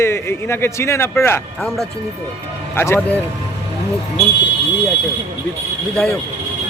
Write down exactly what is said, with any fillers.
ইনাকে চিনেন আপনারা? আমরা চিনি তো, আমাদের মন্ত্রী আছে, বিধায়ক